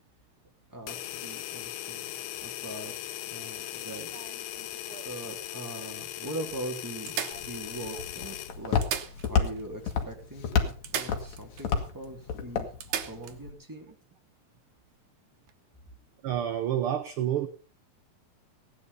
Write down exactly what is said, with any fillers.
Uh, about uh, that. Uh, uh, what about the the work? Like, are you expecting uh, something about the Colombian team? Uh, well, absolutely.